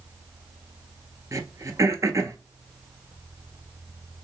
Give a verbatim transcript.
(no speech)